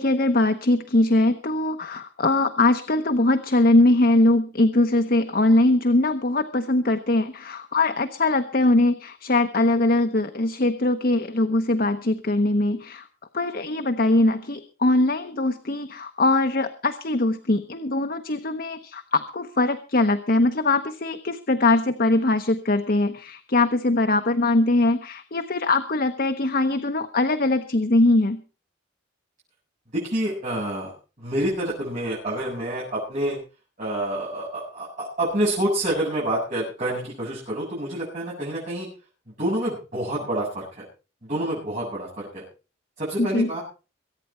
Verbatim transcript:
कि अगर बातचीत की जाए तो अ, आजकल तो बहुत चलन में है, लोग एक-दूसरे से ऑनलाइन जुड़ना बहुत पसंद करते हैं और अच्छा लगता है उन्हें शायद अलग-अलग क्षेत्रों के लोगों से बातचीत करने में। पर ये बताइए ना कि ऑनलाइन दोस्ती और असली दोस्ती इन दोनों चीज़ों में आपको फ़र्क क्या लगता है? मतलब आप इसे किस प्रकार से परिभाषित करते हैं? क्या आप इसे बराबर मानते हैं या फिर आपको लगता है कि हाँ, ये दोनों अलग-अलग चीज़ें ही हैं? देखिए अ, मेरी तरह मैं अगर मैं अपने अ अ अ अ, अपने सोच से अगर मैं बात कर करने की कोशिश करूँ तो मुझे लगता है ना कहीं न कहीं दोनों में बहुत बड़ा फ़र्क है। दोनों में बहुत बड़ा फ़र्क है। सबसे पहली जी। बात